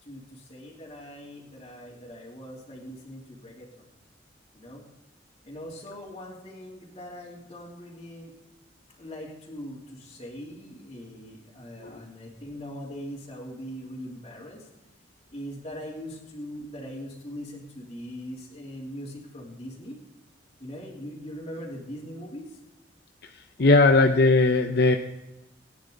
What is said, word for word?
to, to say that I that I that I was like listening to reggaeton, you know. And also one thing that I don't really like to to say, uh, uh, and I think nowadays I will be really embarrassed, is that I used to that I used to listen to this uh, music from Disney. You know, you, you remember the Disney movies? Yeah, like the the